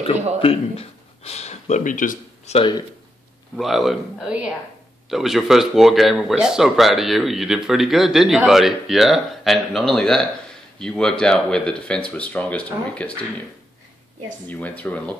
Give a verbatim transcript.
Okay, let me just say, Rylan. Oh yeah. That was your first war game, and we're yep. so proud of you. You did pretty good, didn't you, yep. buddy? Yeah? And not only that, you worked out where the defense was strongest and uh-huh. weakest, didn't you? Yes. You went through and looked